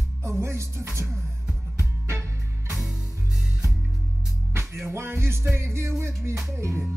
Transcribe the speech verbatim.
a waste of time. Yeah, why are you staying here with me, baby?